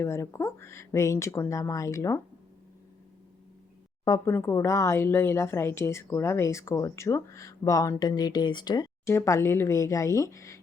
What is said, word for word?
వరకు వేయించుకుందాం ఆయిల్లో. పప్పును కూడా ఆయిల్లో ఇలా ఫ్రై చేసి కూడా వేసుకోవచ్చు, బాగుంటుంది టేస్ట్. పల్లీలు వేగాయి,